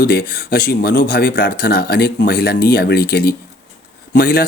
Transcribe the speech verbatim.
दे अशी मनोभावे प्रार्थना अनेक महिलांनी यावेळी केली. महिला